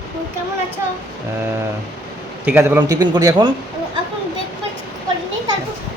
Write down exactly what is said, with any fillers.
কেমন আছো? ঠিক আছে, বললাম টিফিন করি এখন। এখন ব্রেকফাস্ট করিনি, তারপর